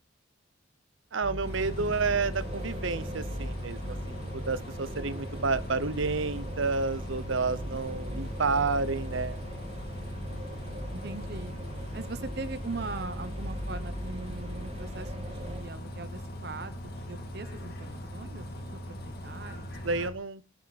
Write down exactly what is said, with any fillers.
Ah, o meu medo é da convivência, assim, mesmo, assim, tipo, das pessoas serem muito ba barulhentas ou delas não limparem, né. Entendi. Mas você teve alguma alguma forma no no processo de aluguel desse quarto de obter essas informações, assim, dos proprietários? Isso daí eu não